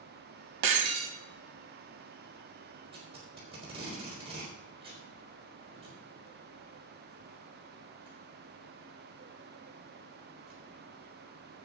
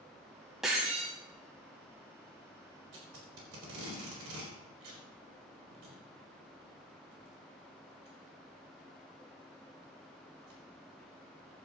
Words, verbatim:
(no speech)